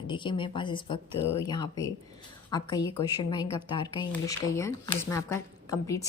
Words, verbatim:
देखिए मेरे पास इस वक्त यहाँ पे आपका ये क्वेश्चन बैंक अवतार का इंग्लिश का ही है, जिसमें आपका कंप्लीट